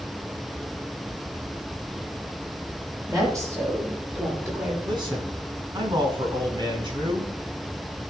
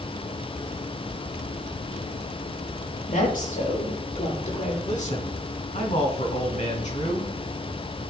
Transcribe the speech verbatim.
That's so. Listen, I'm all for Old Man Drew.